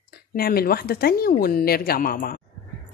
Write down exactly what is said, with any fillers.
نعمل واحدة تانية ونرجع مع بعض.